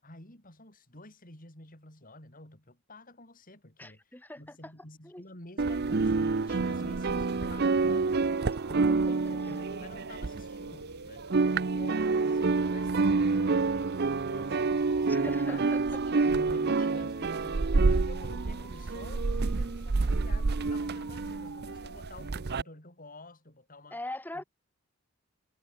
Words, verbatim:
Aí, passou uns dois, três dias, minha tia falou assim: "Olha, não, eu tô preocupada com você, porque você fica insistindo a mesma coisa repetindo, você insiste em falar com ela, e é bem mais ou menos esse tipo, né. Então, assim, eh, se tiver um impedimento, eu vou ter condições, eu tento compartilhar com ela, mas eu não consigo botar um compositor que eu gosto, botar uma. É pra